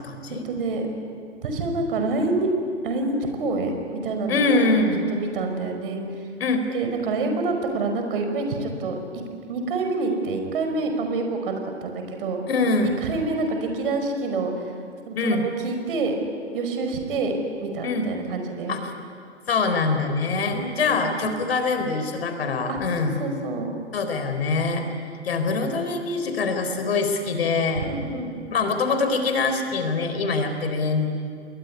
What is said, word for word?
えっとね、私はなんか来日、来日公演みたいなのをちょっと見たんだよね。うん、で、だから英語だったからなんかいまいちちょっとにかいめに行っていっかいめあんまよく分からなかったんだけど、うん、にかいめなんか劇団四季のドラマ聞いて、うん、予習して見たみたいな感じで、うん、あ、そうなんだね。じゃあ曲が全部一緒だから、うん、そうそうそうだよね。いや、ブロードウェイミュージカルがすごい好きで、まあもともと劇団四季のね今やってる演